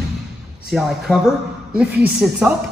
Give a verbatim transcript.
See how I cover? If he sits up,